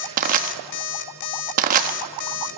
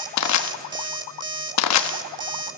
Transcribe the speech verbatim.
(no speech)